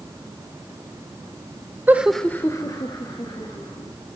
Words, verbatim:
(no speech)